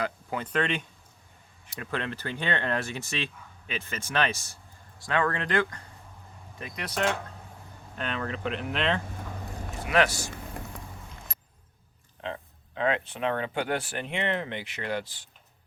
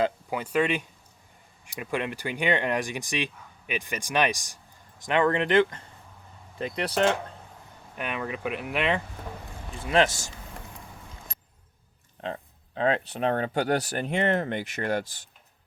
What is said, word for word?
point three zero. Just going to put it in between here, and as you can see, it fits nice. So now what we're going to do, take this out, and we're going to put it in there using this. Alright, Alright, so now we're going to put this in here, make sure that's